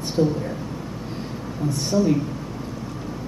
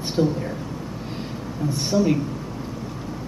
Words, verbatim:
Still there. And somebody